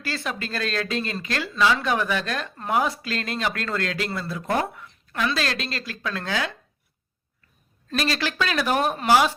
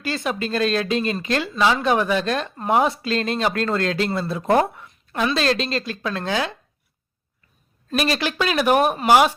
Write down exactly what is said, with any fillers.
Activities அப்படிங்கிற ஹெட்டிங்கின் கீழ் நான்காவதாக மாஸ் கிளீனிங் அப்படின்னு ஒரு ஹெட்டிங் வந்திருக்கும். அந்த ஹெட்டிங்கை கிளிக் பண்ணுங்கள். நீங்கள் கிளிக் பண்ணினதும் மாஸ்